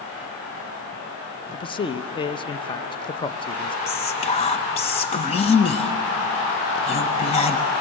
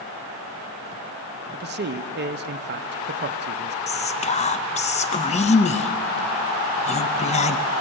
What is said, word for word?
The sea is, in fact, the property of instinct. Stop screaming. Your blood